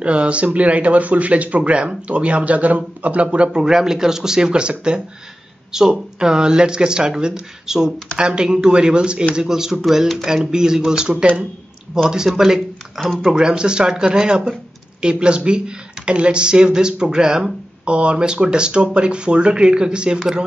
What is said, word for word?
Simply write अवर full fledge programme. तो अब यहाँ जाकर हम अपना पूरा प्रोग्राम लिखकर उसको सेव कर सकते हैं। So let's get start with, so I am taking two variables, a is equals to twelve and b is equals to ten. बहुत ही सिंपल एक हम प्रोग्राम से स्टार्ट कर रहे हैं यहाँ पर, a plus B, and let's save this programme. और मैं इसको डेस्कटॉप पर एक फोल्डर क्रिएट करके सेव कर रहा हूँ।